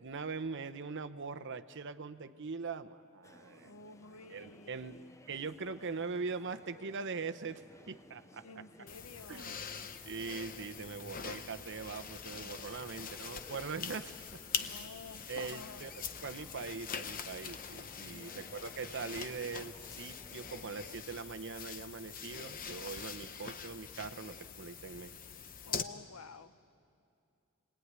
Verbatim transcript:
Una vez me dio una borrachera con tequila, el, el, que yo creo que no he bebido más tequila desde ese día. ¿En serio? Sí, sí, se me borró el caseo, vamos, se me borró la mente, no me acuerdo. eh, fue a mi país, a mi país. Y recuerdo que salí del sitio como a las siete de la mañana, ya amanecido. Yo iba en mi coche, en mi carro, no sé cómo le dicen en México. Oh, wow.